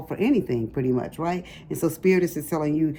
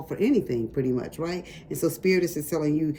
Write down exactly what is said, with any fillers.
for anything pretty much, right? And so Spirit is just telling you